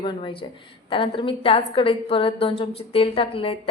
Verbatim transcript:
बनवायची आहे. त्यानंतर मी त्याच कढईत परत दोन चमचे तेल टाकले.